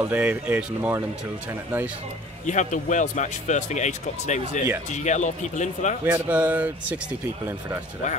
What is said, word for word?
all day, eight in the morning till ten at night. You had the Wales match first thing at eight o'clock today, was it? Yeah. Did you get a lot of people in for that? We had about sixty people in for that today. Wow.